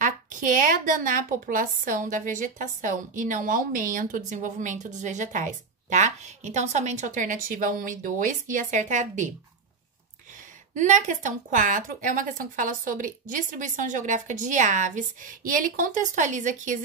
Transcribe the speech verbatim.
a queda na população da vegetação e não o aumento, o desenvolvimento dos vegetais, tá? Então, somente a alternativa um e dois e a certa é a D. Na questão quatro, é uma questão que fala sobre distribuição geográfica de aves, e ele contextualiza que